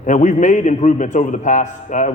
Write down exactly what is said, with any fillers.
And we've made improvements over the past, uh,